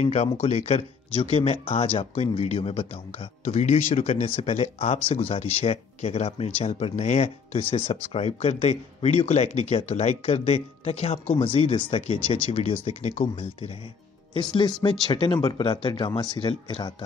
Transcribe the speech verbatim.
इन ड्रामों को लेकर जो कि मैं आज आपको इन वीडियो में बताऊंगा। तो वीडियो शुरू करने से पहले आपसे गुजारिश है कि अगर आप मेरे चैनल पर नए हैं तो इसे सब्सक्राइब कर दे, वीडियो को लाइक नहीं किया तो लाइक कर दे ताकि आपको मजीद इस तरह की अच्छी अच्छी वीडियोस देखने को मिलती रहें। इस लिस्ट में छठे नंबर पर आता है ड्रामा सीरियल इरादा।